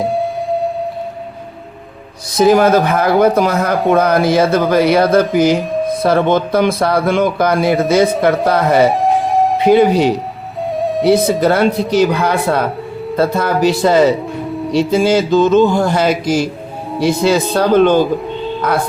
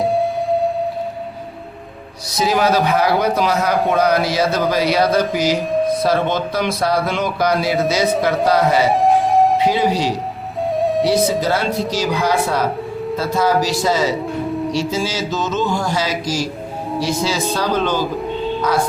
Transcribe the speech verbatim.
श्रीमद्भागवत महापुराण यद्यपि सर्वोत्तम साधनों का निर्देश करता है, फिर भी इस ग्रंथ की भाषा तथा विषय इतने दुरूह है कि इसे सब लोग